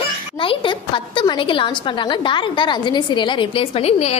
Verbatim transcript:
Night பத்து மணிக்கு launch பண்றாங்க. டைரக்டர் ரஞ்சினி சீரியலை ரிப்ளேஸ் பண்ணி